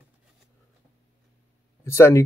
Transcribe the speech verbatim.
It's only